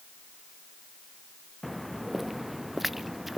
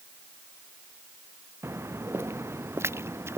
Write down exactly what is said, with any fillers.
(no speech)